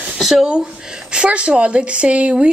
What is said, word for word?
So, first of all, I'd like to say we